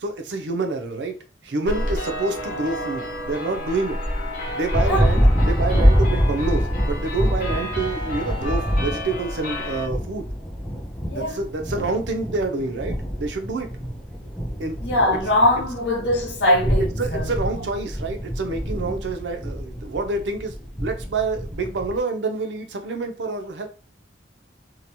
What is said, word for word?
So it's a human error, right? Human is supposed to grow food. They're not doing it. They buy land. They buy land to make bungalows, but they don't buy land to you know grow vegetables and uh, food. That's a, that's a wrong thing they are doing, right? They should do it. In Yeah, it's it's wrong with the society it's a it's itself. a wrong choice, right? It's a making wrong choice. Like uh, what they think is let's buy a big bungalow and then we'll eat supplement for our health.